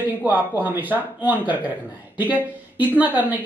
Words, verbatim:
Setting को आपको हमेशा ऑन करके रखना है। ठीक है, इतना करने के